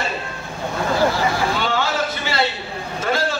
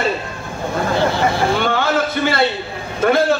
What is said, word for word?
महालक्ष्मी आई धन